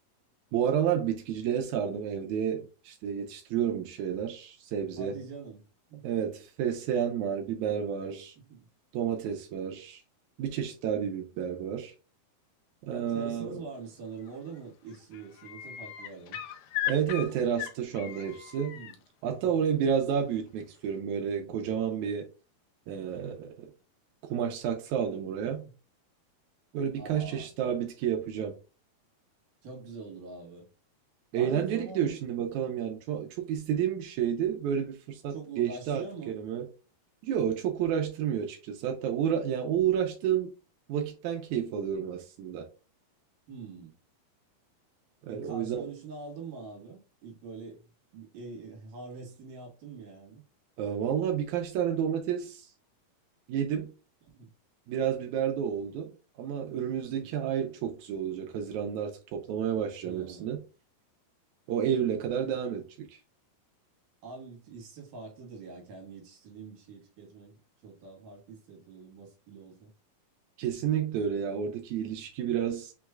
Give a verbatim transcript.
Bu aralar bitkiciliğe sardım evde işte yetiştiriyorum bir şeyler, sebze. Hadi canım. Evet, fesleğen var, biber var, domates var, bir çeşit daha bir biber var. Ee, Terasınız vardı sanırım. Orada mı istiyorsunuz yoksa farklı bir yerde mi? evet evet terasta şu anda hepsi. Hı. Hatta orayı biraz daha büyütmek istiyorum. Böyle kocaman bir e, kumaş saksı aldım oraya. Böyle birkaç Aa, çeşit daha bitki yapacağım. çok güzel olur abi. Abi o Eğlenceli gidiyor zaman şimdi bakalım yani. Çok, çok istediğim bir şeydi. Böyle bir fırsat çok geçti uğraştırıyor artık mu? elime. Yo çok uğraştırmıyor açıkçası. Hatta uğra yani o uğraştığım vakitten keyif alıyorum aslında. Hmm. E, Yani o karşı yüzden dönüşünü aldın mı abi? İlk böyle e, harvestini yaptın mı yani? e, vallahi birkaç tane domates yedim. Biraz biber de oldu. Ama önümüzdeki ay çok güzel olacak. Haziran'da artık toplamaya başlayacağım Ha. hepsini. O Eylül'e kadar devam edecek. Abi hissi farklıdır ya. Kendi yetiştirdiğim bir şeyi tüketmek çok daha farklı hissettiriyor. Basit bile olsa. Kesinlikle öyle ya. Oradaki ilişki biraz